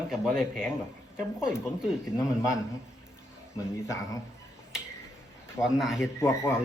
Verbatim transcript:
มันกับบ่ได้แพงหรอกจะไม่ค่อยคนซื้อกินน้ำมันบ้านเหมือนอีสานเขาตอนหน้าเห็ดปวกก็